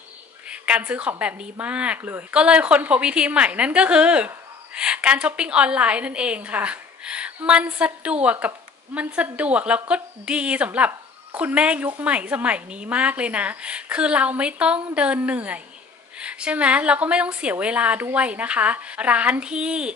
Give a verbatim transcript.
การซื้อของแบบนี้มากเลยก็เลยค้นพบวิธีใหม่นั่นก็คือการช้อปปิ้งออนไลน์นั่นเองค่ะมันสะดวกกับมันสะดวกแล้วก็ดีสำหรับคุณแม่ยุคใหม่สมัยนี้มากเลยนะคือเราไม่ต้องเดินเหนื่อยใช่ไหมเราก็ไม่ต้องเสียเวลาด้วยนะคะร้านที่